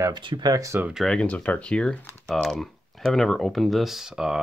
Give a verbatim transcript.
I have two packs of Dragons of Tarkir. Um, haven't ever opened this. Uh,